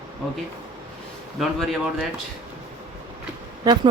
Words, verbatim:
Okay, don't worry about that.